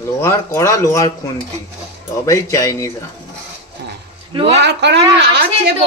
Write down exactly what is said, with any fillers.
লোহার কড়া লোহার খুন্তি তবেই চাইনিজ রান্না। লোহার কড়া আছে